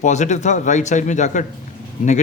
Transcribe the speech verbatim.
positive था, right side में जाकर नेगेटिव